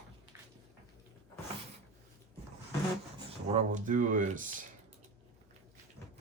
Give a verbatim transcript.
So what I will do is